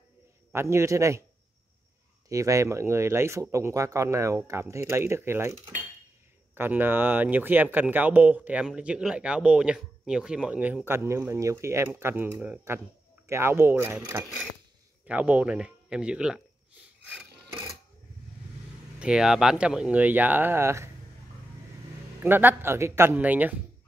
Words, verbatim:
bán như thế này. Thì về mọi người lấy phụ tùng qua con nào cảm thấy lấy được thì lấy. Còn uh, nhiều khi em cần cái áo bô thì em giữ lại cái áo bô nha. Nhiều khi mọi người không cần nhưng mà nhiều khi em cần cần cái áo bô là em cần. Cái áo bô này này em giữ lại. Thì uh, bán cho mọi người giá uh, nó đắt ở cái cần này nhá.